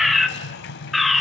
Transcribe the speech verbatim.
(no speech)